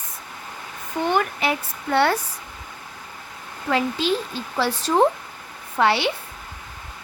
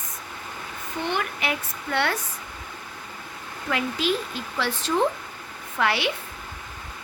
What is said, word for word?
four x plus twenty equals to five.